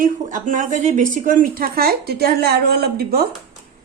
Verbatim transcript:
আপোনালোকে যদি বেছিকৈ মিঠা খায় তেতিয়াহ'লে আৰু অলপ দিব।